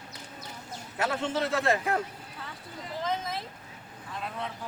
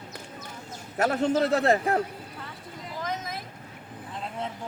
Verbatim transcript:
খেলা সুন্দর হইতাছে খেল